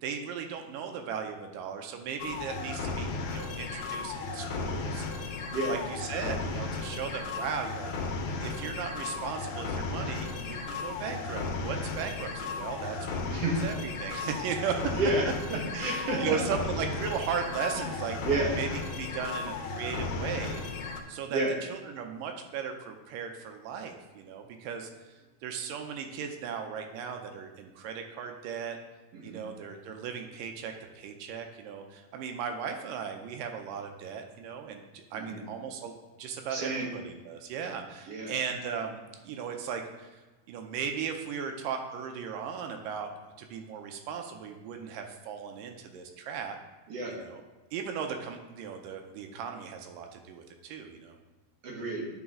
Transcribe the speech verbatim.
they really don't know the value of a dollar, so maybe that needs to be, you know, introduced in schools. Yeah. Like you said, you know, to show them, wow, you know, if you're not responsible with your money, you can go bankrupt. What's bankruptcy? Well, that's when you lose everything. You know? Yeah. You know, something like real hard lessons, like yeah. maybe can be done in a creative way, so that yeah. the children are much better prepared for life. You know, because there's so many kids now, right now, that are in credit card debt. You know, they're they're living paycheck to paycheck. You know, I mean, my wife and I, we have a lot of debt. You know, and I mean, almost just about Same. everybody does. Yeah, yeah. and um, you know, it's like, you know, maybe if we were taught earlier on about to be more responsible, we wouldn't have fallen into this trap. Yeah. You know, even though the you know the the economy has a lot to do with it too. You know. Agreed.